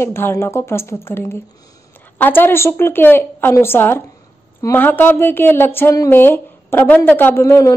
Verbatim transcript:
एक धारणा को प्रस्तुत करेंगे। आचार्य शुक्ल के अनुसार महाकाव्य के लक्षण में प्रबंध काव्य में उन्होंने